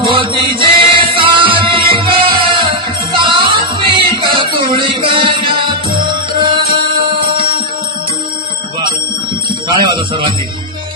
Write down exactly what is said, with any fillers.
टाळ्या वाजवा सर्वांनी.